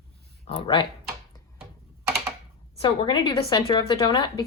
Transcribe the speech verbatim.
All right. So we're going to do the center of the donut